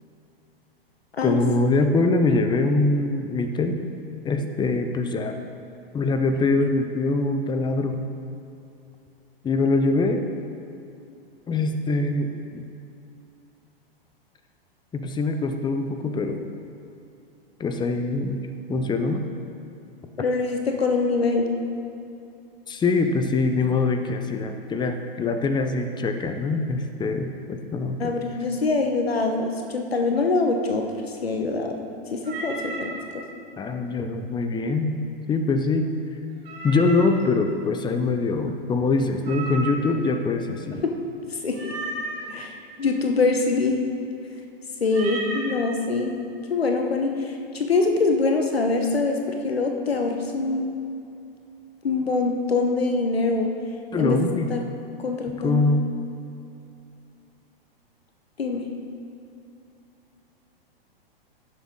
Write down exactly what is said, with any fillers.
Ah, Cuando me s- mudé a Puebla me llevé un Mitel, este, pues ya le había pedido a mi tío un taladro y me lo llevé, este, y pues sí me costó un poco, pero pues ahí funcionó. pero lo hiciste con un nivel. Sí, pues sí, ni modo de que así la, que la, la tele así chueca, ¿no? Este, pues no, A ver, yo sí he ayudado. Yo tal vez no lo hago yo, pero sí he ayudado. Sí sé cómo se hacen las cosas. ah, yo no, muy bien. Sí, pues sí. Yo no, pero pues ahí medio, como dices, ¿no? Con YouTube ya puedes así. Sí. YouTubersity. Sí, no, sí. Qué bueno, Juani. Yo pienso que es bueno saber, ¿sabes? Porque luego te ahorras un montón de dinero en vez de Lo, y, estar y contratando. con, Dime.